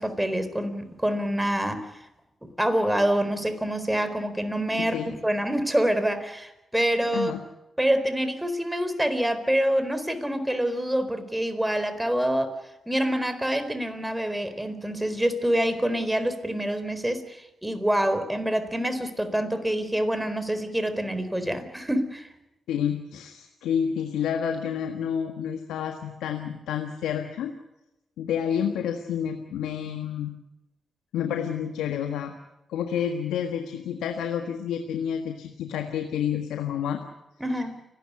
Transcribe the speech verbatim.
papeles con, con una abogado, no sé cómo sea, como que no me Sí. suena mucho, ¿verdad? Pero, Ajá. pero tener hijos sí me gustaría, pero no sé, como que lo dudo porque igual acabo, mi hermana acaba de tener una bebé, entonces yo estuve ahí con ella los primeros meses y wow, en verdad que me asustó tanto que dije, bueno, no sé si quiero tener hijos ya. Sí, qué difícil, la verdad, yo no, no, no estaba así tan, tan cerca de alguien, pero sí me, me, me parece muy chévere, o sea, como que desde chiquita es algo que sí he tenido desde chiquita que he querido ser mamá. Ajá.